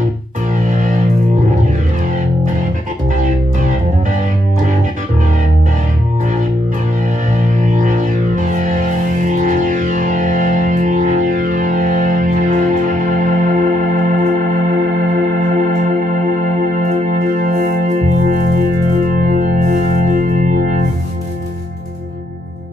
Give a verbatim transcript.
(no speech)